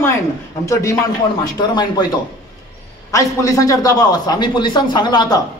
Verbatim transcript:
mind आमचो demand कोण master mind पळय तो आयज पुलिसांचेर दबाव आसा आमी पुलिसांक सांगला आतां